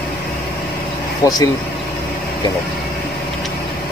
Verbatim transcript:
fósil que no.